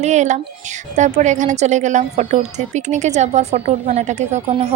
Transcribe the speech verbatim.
নিয়ে এলাম। তারপরে এখানে চলে গেলাম ফটো উঠতে। পিকনিকে যাবো আর ফটো উঠবো না, এটা কি কখনো